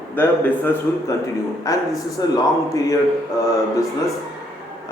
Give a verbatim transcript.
the business will continue, and this is a long period uh, business.